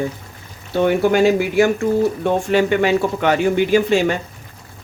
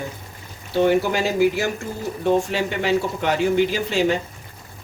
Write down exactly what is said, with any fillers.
तो इनको मैंने मीडियम टू लो फ्लेम पे मैं इनको पका रही हूँ, मीडियम फ्लेम है।